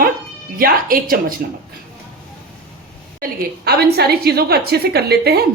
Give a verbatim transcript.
या एक चम्मच नमक। चलिए अब इन सारी चीजों को अच्छे से कर लेते हैं।